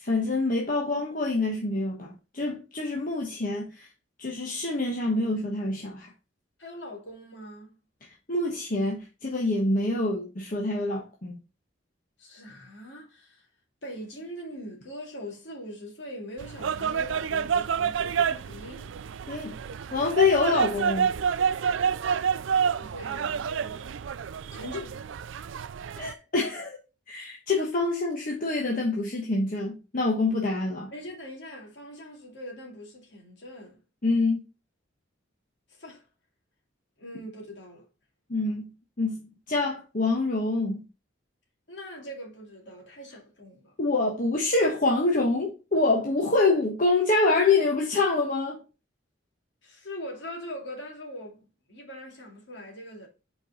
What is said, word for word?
反正没曝光过，应该是没有吧？就就是目前就是市面上没有说她有小孩，她有老公吗？目前这个也没有说她有老公。啥？北京的女歌手四五十岁没有小孩。嗯，王菲有老公吗？这个方向是对的，但不是田震。那我公布答案了。而且等一下，方向是对的，但不是田震。嗯，方，嗯，不知道了。嗯嗯，叫王蓉。那这个不知道，太小众了。我不是黄蓉，我不会武功，《家有儿女》你不是唱了吗？是我知道这首歌，但是我一般想不出来这个人。